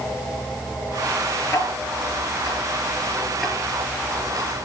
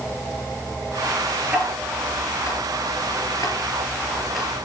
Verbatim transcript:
(no speech)